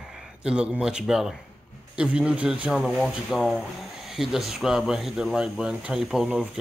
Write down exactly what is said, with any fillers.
it look much better. If you're new to the channel, won't you go hit that subscribe button, hit that like button, turn your post notifications